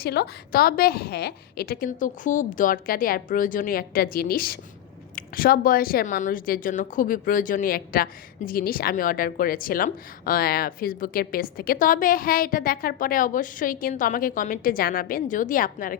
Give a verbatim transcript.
ছিল। তবে হ্যাঁ, এটা কিন্তু খুব দরকারি আর প্রয়োজনীয় একটা জিনিস, সব বয়সের মানুষদের জন্য খুবই প্রয়োজনীয় একটা জিনিস আমি অর্ডার করেছিলাম ফেসবুকের পেজ থেকে। তবে হ্যাঁ, এটা দেখার পরে অবশ্যই কিন্তু আমাকে কমেন্টে জানাবেন যদি আপনারা